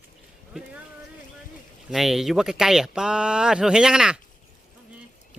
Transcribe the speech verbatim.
ในอยู่บ่ใกล้ๆอ่ะป้าเธอเห็นยังไงน่ะ